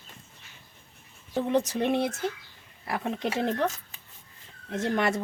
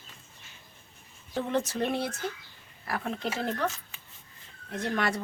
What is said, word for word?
এগুলো ছুলে নিয়েছি, এখন কেটে নেব। এই যে মাছ